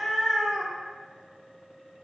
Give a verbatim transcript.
(no speech)